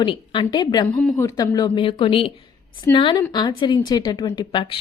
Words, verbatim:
అంటే బ్రహ్మ ముహూర్తంలో మేల్కొని స్నానం ఆచరించేటటువంటి పక్షం